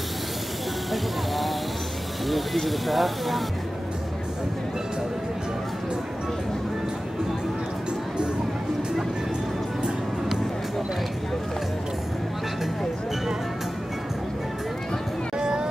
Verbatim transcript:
You want a piece of the crab?